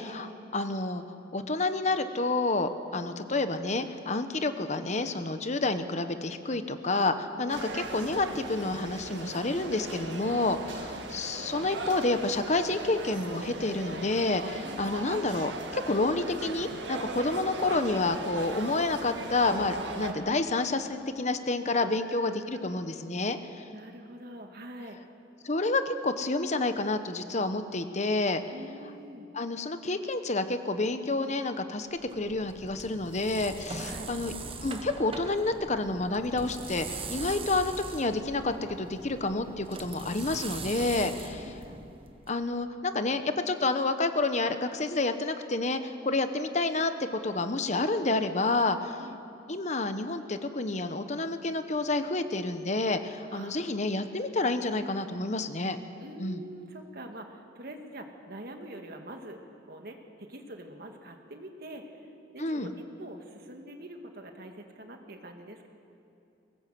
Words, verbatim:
あの、大人になると、あの、例えばね、暗記力がね、そのじゅう代に比べて低いとか、ま、なんか結構ネガティブな話もされるんですけれども、その一方でやっぱ社会人経験も経ているので、あの、なんだろう、結構論理的に、なんか子供の頃にはこう思えなかった、まあ、なんて第三者的な視点から勉強ができると思うんですね。なるほど、はい。それが結構強みじゃないかなと実は思っていて、うーん。あの、その経験値が結構勉強をね、なんか助けてくれるような気がするので、あの、うん、結構大人になってからの学び直しって、意外とあの時にはできなかったけどできるかもっていうこともありますので、あの、なんかね、やっぱちょっとあの若い頃にあれ学生時代やってなくてね、これやってみたいなってことがもしあるんであれば、今、日本って特にあの大人向けの教材増えているんで、あの、ぜひね、やってみたらいいんじゃないかなと思いますね。ううん。ーん、そっか、まあ、とりあえずじゃあ、悩むよりはまず、こうね、テキストでもまず買ってみて、で、そのうん。一歩を進んでみることが大切かなっていう感じです